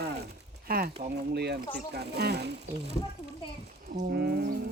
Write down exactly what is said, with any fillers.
ค่ะสองโรงเรียนติดกันตรงนั้น